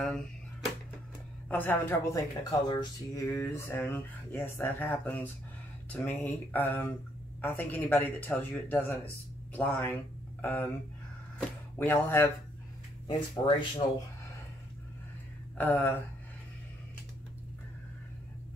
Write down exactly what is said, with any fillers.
Um, I was having trouble thinking of colors to use, and yes, that happens to me. Um, I think anybody that tells you it doesn't is lying. Um, we all have inspirational uh,